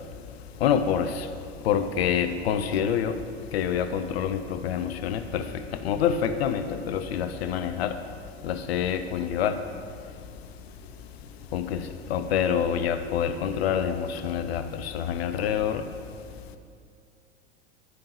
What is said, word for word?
Bueno, por, porque considero yo que yo ya controlo mis propias emociones perfecta, no perfectamente, pero sí las sé manejar, las sé conllevar. Aunque, pero ya poder controlar las emociones de las personas a mi alrededor